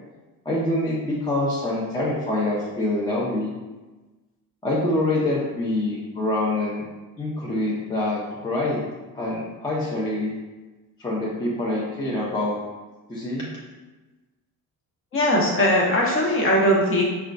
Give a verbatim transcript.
I don't it because I'm terrified of feeling lonely. I could rather be around and included than separated and isolated from the people I care about. You see? Yes, and actually, I don't think